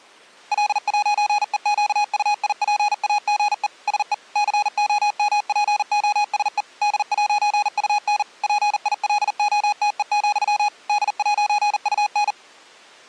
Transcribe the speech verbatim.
(no speech)